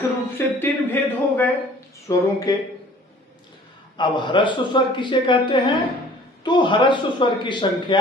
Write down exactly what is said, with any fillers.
रूप से तीन भेद हो गए स्वरों के। अब ह्रस्व स्वर किसे कहते हैं? तो ह्रस्व स्वर की संख्या